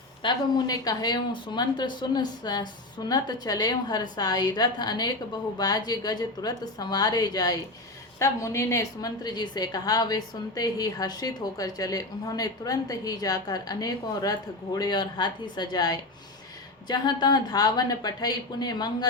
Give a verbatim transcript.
तब मुनि कहेऊँ सुमंत्र सुन सुनत चलेऊँ हरसाई, रथ अनेक बहुबाजी गज तुरत संवारे जाई। तब मुनि ने सुमंत्र जी से कहा। वे सुनते ही हर्षित होकर चले। उन्होंने तुरंत ही जाकर अनेकों रथ घोड़े और हाथी सजाए। जहाँ तहाँ धावन पठई पुण्य मंगल